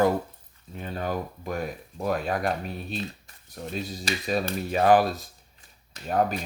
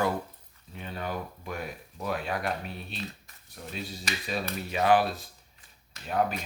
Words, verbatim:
throat, you know. But boy, y'all got me in heat. So this is just telling me y'all is y'all being